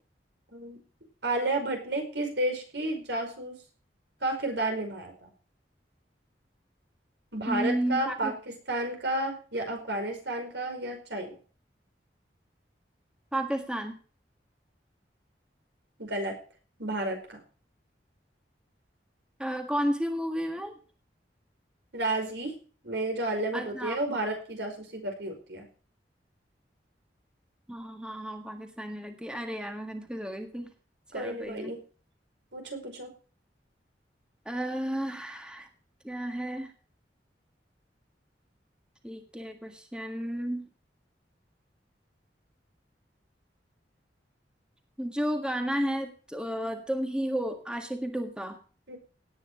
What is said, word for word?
अम, आलिया भट्ट ने किस देश की जासूस का किरदार निभाया था? भारत हम्म, का, पा- पाकिस्तान का, या अफगानिस्तान का, या चाइना? पाकिस्तान। गलत। भारत का। अ, कौन सी मूवी में? राजी में जो आलिया भट्ट होती अच्छा, है वो हाँ भारत की जासूसी कर रही होती है। हाँ हाँ हाँ, पाकिस्तान में रहती है। अरे यार, मैं कंफ्यूज हो गई थी। कोई चलो नहीं, कोई कोई नहीं। नहीं। पूछो पूछो। अह क्या है? ठीक है, क्वेश्चन। जो गाना है, तो, तुम ही हो, आशिकी टू का,